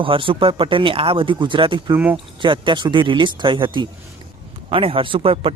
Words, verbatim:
હર્ષુભાઈ પટેલની આ બધી ગુજરાતી ફિલ્મો જે અત્યાર સુધી રિલીઝ થઈ હતી અને હર્ષુભાઈ